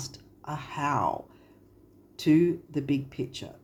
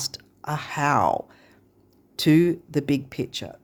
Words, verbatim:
a how to the big picture.